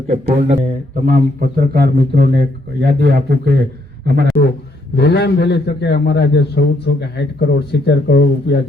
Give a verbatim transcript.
કે પૂર્ણ તમામ પત્રકાર મિત્રોને યાદી આપું કે અમારા વહેલામાં વહેલી તકે અમારા જે ચૌદસો કે સાઠ કરોડ સિત્તેર કરોડ રૂપિયા